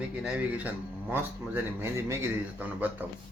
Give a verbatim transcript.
મેકીને આવી ગઈ છે મસ્ત મજાની મહેંદી મેકી દીધી છે, તમને બતાવું.